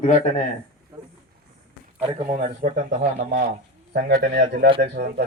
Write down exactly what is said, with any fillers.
ಉದ್ಘಾಟನೆ ಕಾರ್ಯಕ್ರಮವನ್ನು ನಡೆಸಿಕೊಟ್ಟಂತಹ ನಮ್ಮ ಸಂಘಟನೆಯ ಜಿಲ್ಲಾಧ್ಯಕ್ಷರಾದಂತಹ